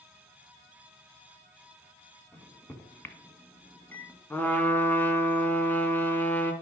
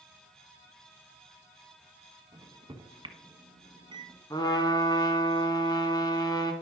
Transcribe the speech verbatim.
(no speech)